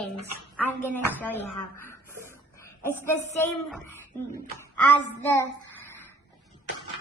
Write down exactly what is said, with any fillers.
I'm gonna show you how. It's the same as the